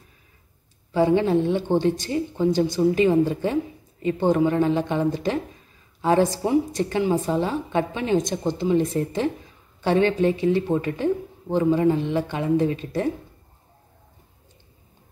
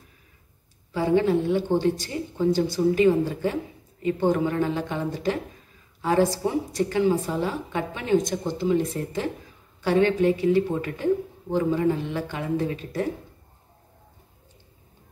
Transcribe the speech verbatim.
பாருங்கள் நல்லா கொதித்து கொஞ்சம் சுண்டி வந்திருக்கு. இப்போ ஒரு முறை நல்லா கலந்துட்டு அரை ஸ்பூன் சிக்கன் மசாலா, கட் பண்ணி வச்ச கொத்தமல்லி சேர்த்து கறிவேப்பிலையை கிள்ளி போட்டுட்டு ஒரு முறை நல்லா கலந்து விட்டுட்டு